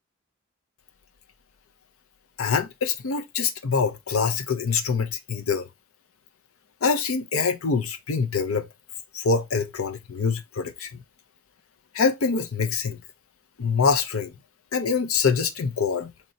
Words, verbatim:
And it's not just about classical instruments either. I've seen A I tools being developed for electronic music production, helping with mixing, mastering, and even suggesting chord.